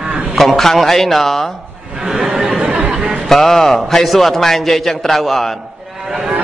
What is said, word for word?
còn khăn ấy nó ờ hay xua tham anh dây chân trâu ổn